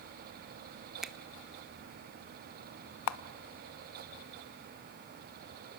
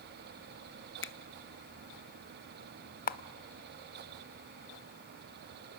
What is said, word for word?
(no speech)